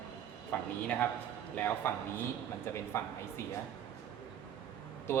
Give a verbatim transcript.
ฝั่งนี้นะครับแล้วฝั่งนี้มันจะเป็นฝั่งไอเสียตัว